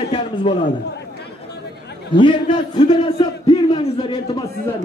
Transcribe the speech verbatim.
aytganimiz bo'ladi. Yerda sudrasa bermangizlar, iltimos sizlar.